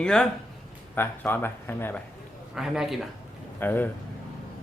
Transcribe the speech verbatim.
เยอะไปช้อนไปให้แม่ไปให้แม่กินอ่ะเออ